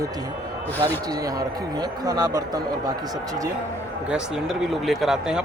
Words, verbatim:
होती हैं, ये सारी चीज़ें यहाँ रखी हुई हैं, खाना बर्तन और बाकी सब चीज़ें। गैस सिलेंडर भी लोग लेकर आते हैं।